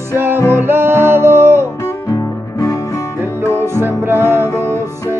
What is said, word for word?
Se ha volado de los sembrados.